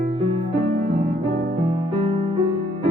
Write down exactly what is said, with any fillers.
(no speech)